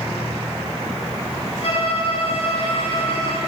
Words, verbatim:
(no speech)